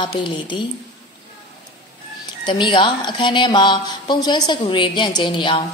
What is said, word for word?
ape lady. The miga, a canema, Ponsway Sakuri, Bian Jenny.